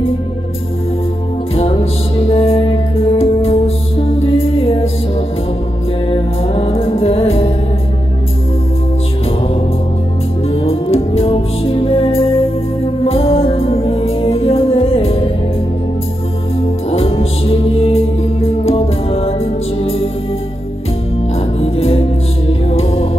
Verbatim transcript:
당신의 그 웃음 뒤에서 함께 하는데 전에 없는 욕심에 그 많은 미련에 당신이 있는 건 아닌지 아니겠지요.